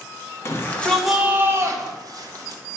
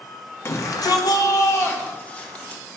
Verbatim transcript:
Come on!